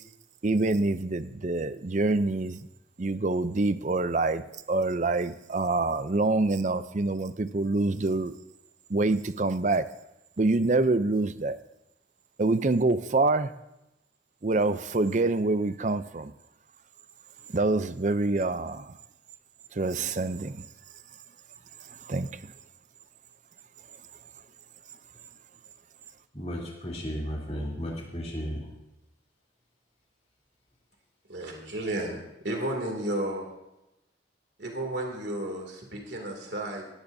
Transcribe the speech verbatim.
even if the, the journeys you go deep or like or like uh, long enough, you know, when people lose their way to come back, but you never lose that. And we can go far without forgetting where we come from. That was very uh, transcending. Thank you. Much appreciated, my friend. Much appreciated. Man, Julian, even in your, even when you're speaking aside